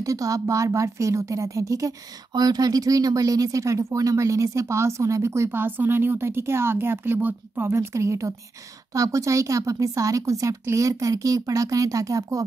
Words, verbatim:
तो आप बार बार फेल होते रहते हैं, ठीक है। और थर्टी थ्री नंबर लेने से, थर्टी फोर नंबर लेने से पास होना भी कोई पास होना नहीं होता, ठीक है। आगे आपके लिए बहुत प्रॉब्लम्स क्रिएट होते हैं। तो आपको चाहिए कि आप अपने सारे कॉन्सेप्ट क्लियर करके पढ़ा करें ताकि आपको